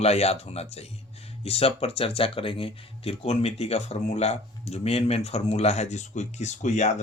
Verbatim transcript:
याद होना चाहिए। इस सब पर चर्चा करेंगे। त्रिकोणमिति का फार्मूला, जो मेन मेन फार्मूला है जिसको किसको याद